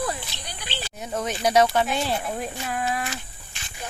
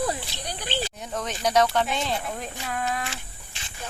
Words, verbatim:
Ayan, uwi na daw kami. Uwi na.